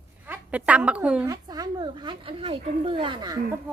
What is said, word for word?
ไปตำบักฮุงพัดสามมือพัดอันไห้จนเบื่อน่ะก็พอ